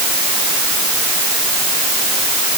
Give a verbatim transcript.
(no speech)